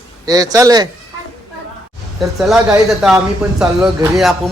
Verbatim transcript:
ए चल तर चला गाईज आता आम्ही पण चाललो घरी. आपण